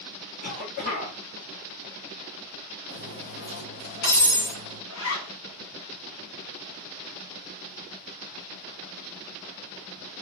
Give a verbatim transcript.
(no speech)